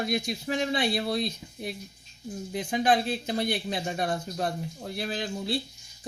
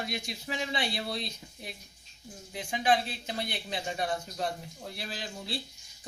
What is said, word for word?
ये चिप्स मैंने बनाई है वही एक बेसन डाल के, एक चम्मच एक मैदा डाला उसके बाद में, और ये मेरे मूली